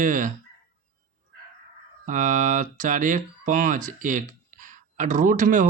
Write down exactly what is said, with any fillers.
चार एक पाँच एक, रूट में